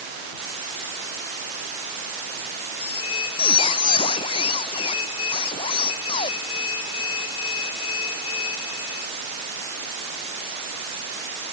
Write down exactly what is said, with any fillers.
(no speech)